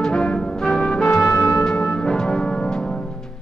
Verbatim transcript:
(no speech)